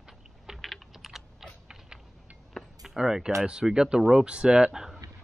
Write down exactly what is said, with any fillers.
Alright guys, so we got the rope set.